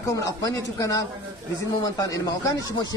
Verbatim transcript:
Willkommen auf meinem YouTube-Kanal. Wir sind momentan in marokkanischen Moschee.